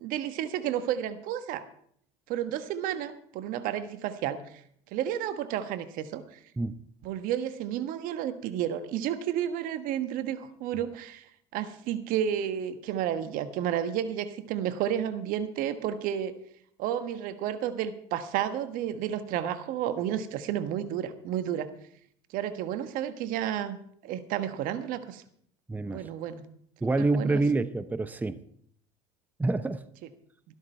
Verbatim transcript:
de licencia que no fue gran cosa. Fueron dos semanas por una parálisis facial que le había dado por trabajar en exceso. Mm. Volvió y ese mismo día lo despidieron. Y yo quedé para adentro, te juro. Así que qué maravilla, qué maravilla que ya existen mejores ambientes porque, oh, mis recuerdos del pasado de, de los trabajos, hubieron situaciones muy duras, muy duras. Y ahora qué bueno saber que ya está mejorando la cosa. Bueno, bueno. Igual es un bueno, privilegio, sí. Pero sí. Sí.